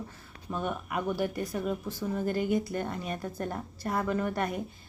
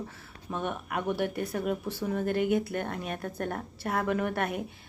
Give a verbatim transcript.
मग अगोदर ते सगळं पुसून वगैरे घेतलं आणि आता चला चहा बनवत आहे।